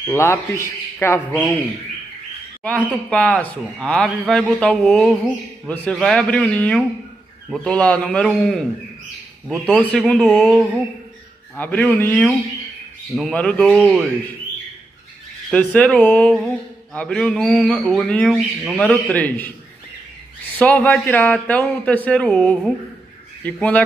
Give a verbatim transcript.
lápis carvão. Quarto passo, a ave vai botar o ovo, você vai abrir o ninho, botou lá número um, botou o segundo ovo, abriu o ninho, número dois, terceiro ovo, abriu o, número, o ninho, número três. Só vai tirar até o terceiro ovo e quando